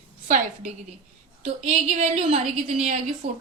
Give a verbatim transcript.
Five degree. तो ए की value हमारी कितनी आएगी,